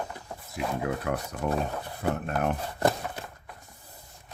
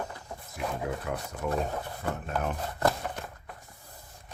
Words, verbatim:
So you can go across the whole front now.